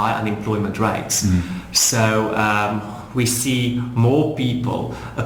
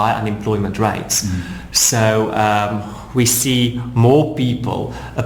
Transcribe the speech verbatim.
high unemployment rates. Mm. So um, we see more people